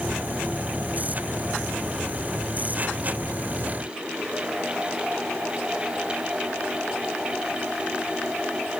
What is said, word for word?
(no speech)